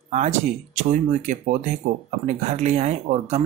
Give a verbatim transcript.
आज ही छुई मुई के पौधे को अपने घर ले आएं और गमले